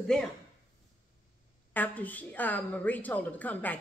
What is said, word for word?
them after she, uh, Marie told her to come back